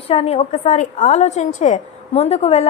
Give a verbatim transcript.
విషయాన్ని ఒకసారి ఆలోచించే ముందుకు వెళ్ళాలి.